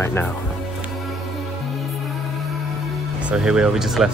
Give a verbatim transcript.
right now. So here we are, we just left